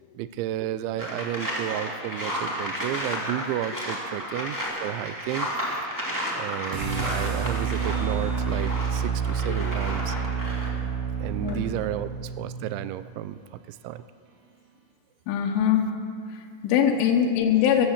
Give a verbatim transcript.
because I, I don't go out for much adventures. I do go out for trekking, for hiking, and I, I have visited north like six to seven times. And these are all the spots that I know from Pakistan. Uh-huh. Then in India, the